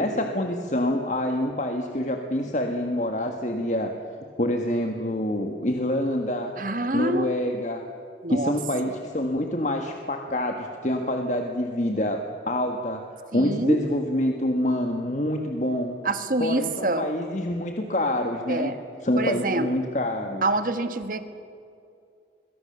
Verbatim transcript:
Nessa condição, aí um país que eu já pensaria em morar seria, por exemplo, Irlanda, Ah, Noruega, que são países nossa. que são muito mais pacatos, que têm uma qualidade de vida alta, um índice de Sim. desenvolvimento humano muito bom, A porém são Suíça, países muito caros, né? é, São por países exemplo, muito caros. aonde a gente vê